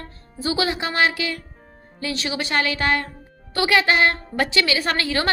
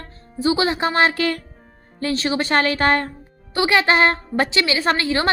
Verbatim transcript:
जू को धक्का मार के लिंशी को बचा लेता है। तो वो कहता है बच्चे मेरे सामने हीरो मत